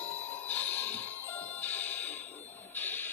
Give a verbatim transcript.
(no speech)